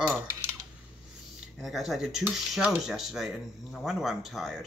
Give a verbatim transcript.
Oh. And like I said, I did two shows yesterday, and no wonder why I'm tired.